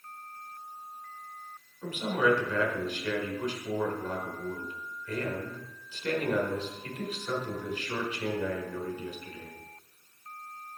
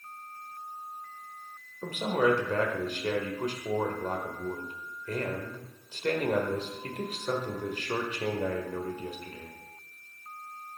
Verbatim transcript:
From somewhere at the back of the shed, he pushed forward a block of wood, and, standing on this, he fixed something to the short chain I had noted yesterday.